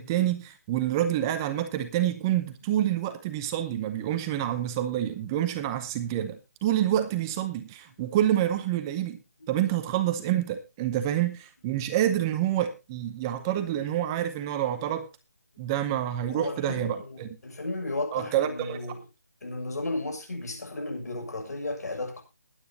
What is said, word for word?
التاني، والراجل اللي قاعد على المكتب التاني يكون طول الوقت بيصلي، ما بيقومش من على المصلية، ما بيقومش من على السجادة، طول الوقت بيصلي، وكل ما يروح له يلاقيه بي- طب انت هتخلص امتى؟ انت فاهم؟ ومش قادر ان هو ي- يعترض، لان هو عارف ان هو لو اعترض ده ما هو هيروح في داهية الفيلم بقى. الفيلم اه بيوضح الكلام ده ما ينفعش. انه انه النظام المصري بيستخدم البيروقراطية كأداة قهر.